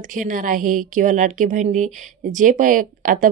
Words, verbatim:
घेणार आहे किंवा लाडकी बहिणी जे पै आता